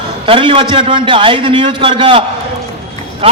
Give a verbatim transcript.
తరలి వచ్చినటువంటి ఐదు నియోజకవర్గ